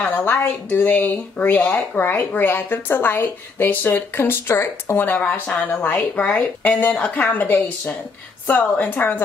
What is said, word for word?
shine a light, do they react, right? Reactive to light. They should constrict whenever I shine a light, right? And then accommodation. So in terms of